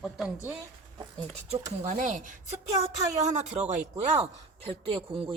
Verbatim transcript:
어떤지. 네, 뒤쪽 공간에 스페어 타이어 하나 들어가 있고요. 별도의 공구